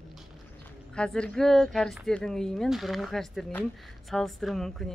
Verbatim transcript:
Қазіргі кәрістердің үйі мен бұрынғы кәрістердің үйін салыстыру мүмкін